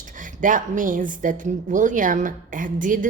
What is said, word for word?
That means that William did